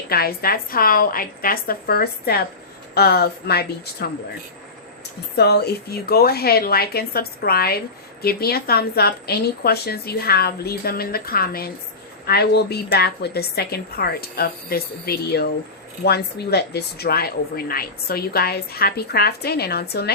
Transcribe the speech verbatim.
Guys, that's how I that's the first step of my beach tumbler. So if you go ahead, like and subscribe, give me a thumbs up. Any questions you have, leave them in the comments. I will be back with the second part of this video once we let this dry overnight. So you guys, happy crafting, and until next